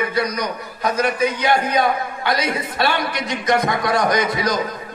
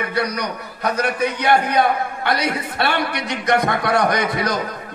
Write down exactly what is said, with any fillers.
জন্য হযরত ইয়াহিয়া আলাইহিস সালামকে জিজ্ঞাসা করা হয়েছিল